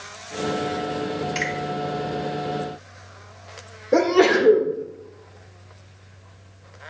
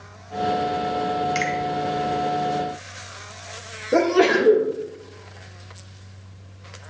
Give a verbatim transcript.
(no speech)